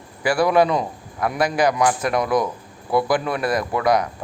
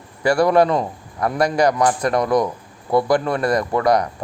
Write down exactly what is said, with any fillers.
పెదవులను అందంగా మార్చడంలో కొబ్బరి నూనె కూడా